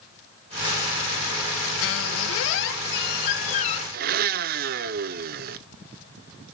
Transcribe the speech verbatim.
(no speech)